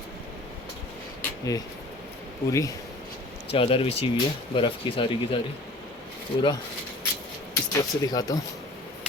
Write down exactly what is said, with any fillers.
ये पूरी चादर बिछी हुई है बर्फ़ की, सारी की सारी। पूरा इस तरफ से दिखाता हूँ,